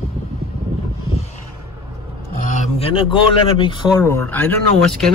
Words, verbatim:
I'm gonna go a little bit forward. I don't know what's gonna